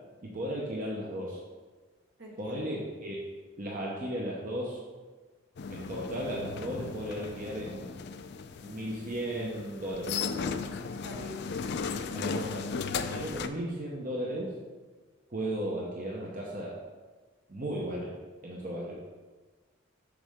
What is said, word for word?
y poder alquilar las dos. Ok. Ponele que las alquile las dos, en total a las dos les puede alquilar en mil cien dólares. A esos mil cien dólares puedo alquilar una casa muy buena en otro barrio.